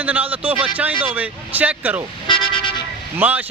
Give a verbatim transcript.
ਦੇ ਨਾਲ ਦਾ ਤੋਹਫਾ ਚਾਹੀਦਾ ਹੋਵੇ ਚੈੱਕ ਕਰੋ। ਮਾਸ਼ਾ